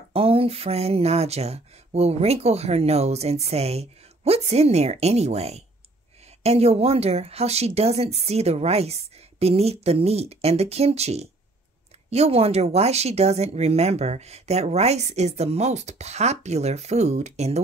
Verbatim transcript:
own friend Nadja will wrinkle her nose and say, "What's in there anyway?" And you'll wonder how she doesn't see the rice beneath the meat and the kimchi. You'll wonder why she doesn't remember that rice is the most popular food in the